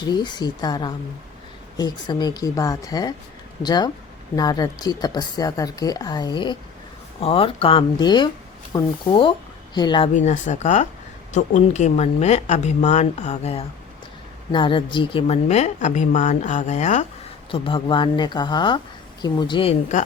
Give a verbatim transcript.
श्री सीताराम। एक समय की बात है जब नारद जी तपस्या करके आए और कामदेव उनको हिला भी न सका, तो उनके मन में अभिमान आ गया। नारद जी के मन में अभिमान आ गया तो भगवान ने कहा कि मुझे इनका